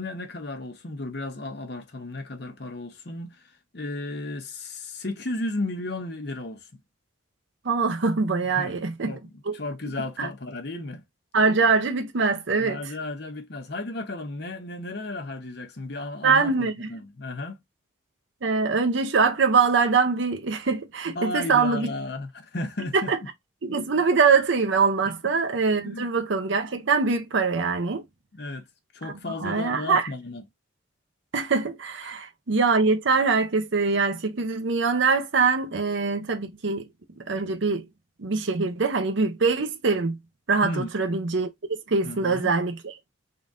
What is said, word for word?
ne, ne kadar olsun? Dur biraz abartalım. Ne kadar para olsun? Ee, sekiz yüz milyon lira olsun. Aa, bayağı iyi. Çok, çok güzel para değil mi? Harca harca bitmez. Evet. Harca harca bitmez. Haydi bakalım ne, ne nerelere harcayacaksın? Bir an, ben mi? Aha. Ee, önce şu akrabalardan bir nefes almak için. Bir kısmını bir dağıtayım olmazsa. Ee, dur bakalım. Gerçekten büyük para yani. Evet. Çok fazla da dağıtma ama. Ya yeter herkese. Yani sekiz yüz milyon dersen e, tabii ki önce bir bir şehirde hani büyük bir ev isterim. Rahat hmm. oturabileceğim, deniz kıyısında hmm. özellikle.